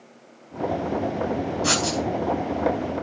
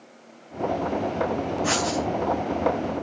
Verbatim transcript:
(no speech)